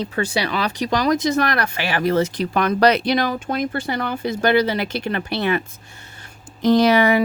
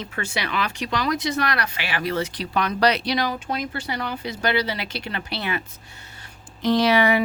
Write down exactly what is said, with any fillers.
percent off coupon, which is not a fabulous coupon, but you know, twenty percent off is better than a kick in the pants. And